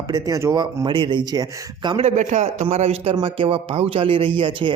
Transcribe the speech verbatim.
આપણે ત્યાં જોવા મળી રહી છે। ગામડે બેઠા તમારા વિસ્તારમાં કેવા ભાવ ચાલી રહ્યા છે